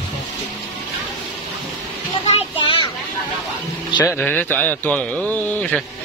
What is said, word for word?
Sẽ để cho ai tua rồi,